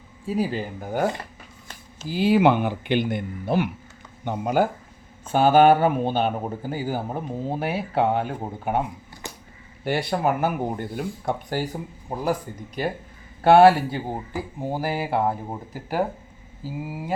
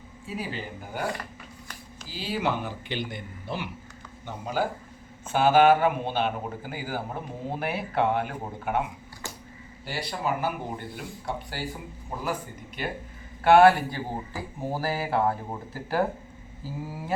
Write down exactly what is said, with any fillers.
ഇനി വേണ്ടത് ഈ മാർക്കിൽ നിന്നും നമ്മൾ സാധാരണ മൂന്നാണ് കൊടുക്കുന്നത്, ഇത് നമ്മൾ മൂന്നേ കാല് കൊടുക്കണം. ലേശം വണ്ണം കൂടിയതിലും കപ്പ് സൈസും ഉള്ള സ്ഥിതിക്ക് കാലിഞ്ച് കൂട്ടി മൂന്നേ കാല് കൊടുത്തിട്ട് ഇങ്ങനെ